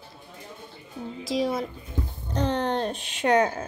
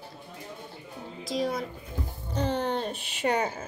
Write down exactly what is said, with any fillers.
Do you want? Uh, sure.